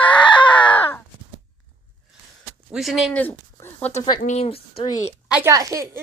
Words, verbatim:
Ah! We should name this What the Frick Memes three. I got hit.